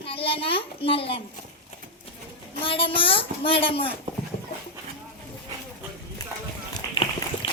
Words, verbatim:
நல்லன நல்லன், மடமா மடமா.